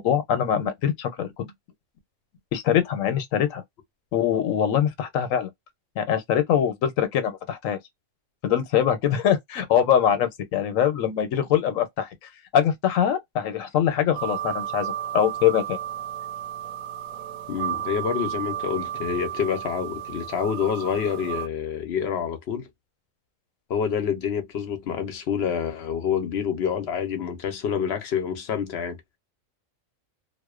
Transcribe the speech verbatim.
الموضوع أنا ما ما قدرتش أقرأ الكُتب. اشتريتها مع إنّي اشتريتها و والله ما فتحتها فعلًا. يعني أنا اشتريتها وفضلت راكنها ما فتحتهاش. فضلت سايبها كده أقعد بقى مع نَفْسِك يعني فاهم، لمّا ييجي لي خُلْق أبقى أفتحِك. آجي أفتحها بعد يحصل لي حاجة خلاص أنا مش عايز أفتح، أقوم سايبها تاني. إمم. هي برضه زي ما أنت قُلت، هي بتبقى تعوُّد، اللي اتعوِّد وهو صغير ي يقرا على طول، هو ده اللي الدنيا بتضبط معاه بسهولة وهو كبير وبيقعد عادي بمنتهى السهولة، بالعكس بيبقى مستمتع يعني.